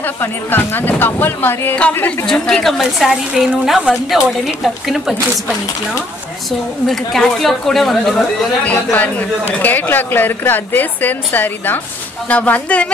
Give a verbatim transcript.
பண்ணிருக்காங்க. அந்த கம்மல் மாதிரியே கம்மல் ஜும்கி கம்மல் சாரி வேணும்னா வந்து உடனே டக்குன்னு பர்ச்சேஸ் பண்ணிக்கலாம். ஸோ உங்களுக்கு கேட்லாக் கூட வந்துடும். பாருங்க கேட்லாக்ல இருக்கிற அதே சேம் சாரி தான். நான் வந்ததுமே